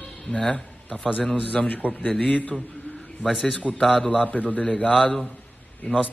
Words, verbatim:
né? Tá fazendo os exames de corpo de delito, vai ser escutado lá pelo delegado e nós